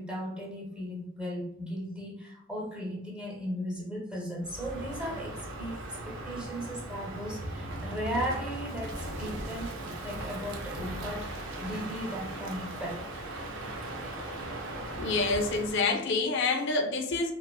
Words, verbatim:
without any feeling guil- guilty or creating an invisible presence. So these are the expe- expectations is that was rarely that's spoken like about, but deeply that can be felt. Yes, exactly. And uh, this is